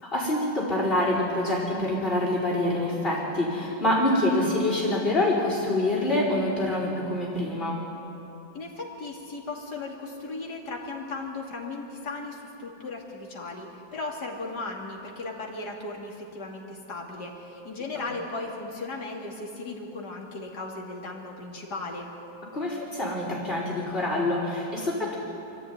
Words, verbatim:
Ho sentito parlare di progetti per riparare le barriere in effetti, ma mi chiedo se riesce davvero a ricostruirle o non tornano più come prima. In effetti si possono ricostruire trapiantando frammenti sani su strutture artificiali, però servono anni perché la barriera torni effettivamente stabile. In generale poi funziona meglio se si riducono anche le cause del danno principale. Ma come funzionano i trapianti di corallo? E soprattutto